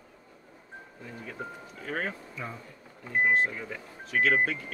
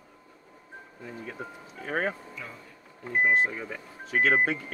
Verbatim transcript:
And then you get the area, no. And you can also go back. So you get a big